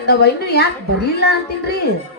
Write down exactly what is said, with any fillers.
ನಾವ್ ಇನ್ನೂ ಯಾಕೆ ಬರ್ಲಿಲ್ಲ ಅಂತೀನ್ರಿ?